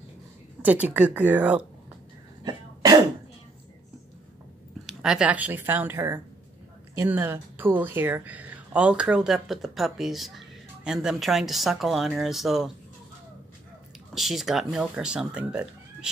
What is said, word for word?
Such a good girl. I've actually found her in the pool here, all curled up with the puppies, and them trying to suckle on her as though she's got milk or something, but